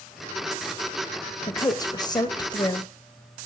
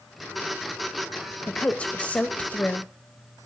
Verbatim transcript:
The coach was so thrilled.